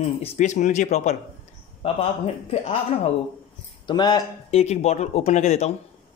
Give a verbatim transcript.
Space मिलनी चाहिए proper. पापा आप फिर आप ना भागो, तो मैं एक एक बॉटल ओपन करके देता हूँ।